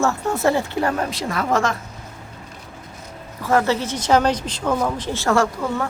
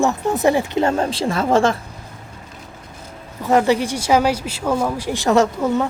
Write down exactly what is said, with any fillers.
Allah'tan sen etkilenmemişsin havada. Yukarıdaki çiçeğime hiçbir şey olmamış. İnşallah da olmaz.